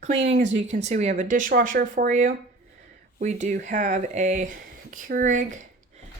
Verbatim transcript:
cleaning. As you can see, we have a dishwasher for you. We do have a Keurig